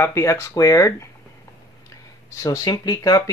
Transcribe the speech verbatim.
Copy x squared. So simply copy